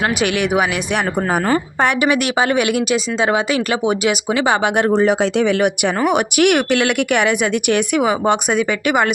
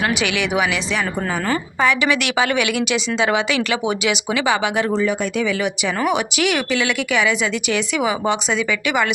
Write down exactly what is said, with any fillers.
చేయలేదు అనేసి అనుకున్నాను. పాడ్య మీద దీపాలు వెలిగించేసిన తర్వాత ఇంట్లో పూజ చేసుకుని బాబా గారి గుడిలోకి అయితే వెళ్ళి వచ్చాను. వచ్చి పిల్లలకి క్యారేజ్ అది చేసి బాక్స్ అది పెట్టి వాళ్ళు